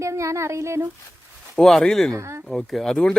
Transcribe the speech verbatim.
ഞാൻ അറിയില്ലേനു. ഓ അറിയില്ലേനു. ഓക്കെ, അതുകൊണ്ട്